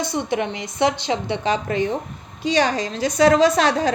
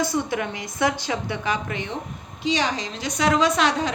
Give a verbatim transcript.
सूत्र में सत शब्द का प्रयोग किया है, म्हणजे सर्वसाधारण